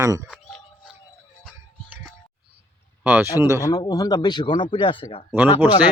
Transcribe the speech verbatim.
হ্যাঁ সুন্দর ঘন ওখানটা বেশি ঘন পড়ে আছে গা ঘন পড়ছে